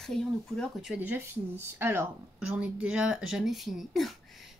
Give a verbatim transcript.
crayon de couleur que tu as déjà fini. Alors, j'en ai déjà jamais fini.